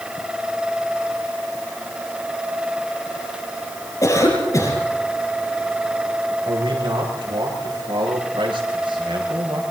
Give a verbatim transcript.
Are we not walking to follow Christ's example?